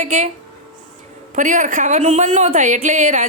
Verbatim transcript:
કે ફરીવાર ખાવાનું મન ન થાય એટલે એ રાજા